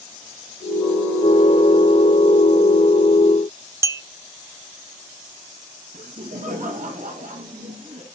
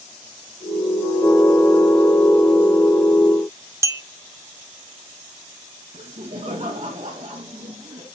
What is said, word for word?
(no speech)